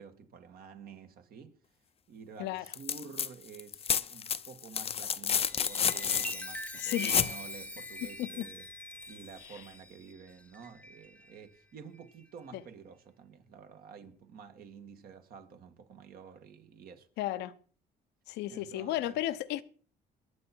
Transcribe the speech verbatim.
tipo alemanes, así. Y el claro. sur es un poco más latinoso, más sí. españoles, portugueses, y la forma en la que viven, ¿no? Eh, eh, y es un poquito más sí. peligroso también, la verdad. Hay un, más, el índice de asaltos es un poco mayor y, y eso. Claro. Sí, sí, Entonces, sí. Bueno, pero es, es